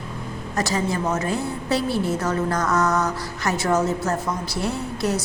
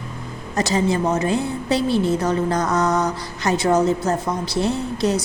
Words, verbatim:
အထက်မြင့်ပေါ်တွင်ပိတ်မိနေသောလူနာအား hydraulic platform ဖြင့်ကယ်